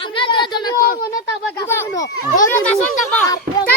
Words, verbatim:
আমরা তো দোনো মনে তাবা গাছনো ও গাছন তাবা